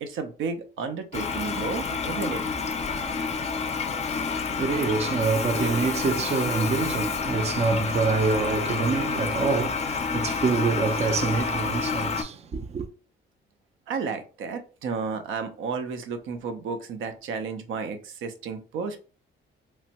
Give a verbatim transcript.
It's a big undertaking, though, isn't it? It is, uh, but it makes it so engaging. It's not dry or academic at all. It's filled with uh, fascinating insights. I like that. Uh, I'm always looking for books that challenge my existing pers-